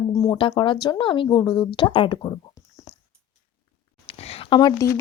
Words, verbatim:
মোটা করার জন্য আমি গুঁড়ো দুধটা অ্যাড করব। আমার দিদি